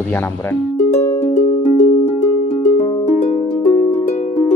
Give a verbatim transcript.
Diana Murani.